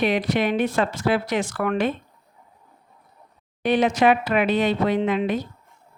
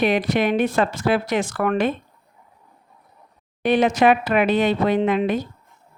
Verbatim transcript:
Share చేయండి, subscribe చేసుకోండి. పల్లీల చాట్ రెడీ అయిపోయిందండి.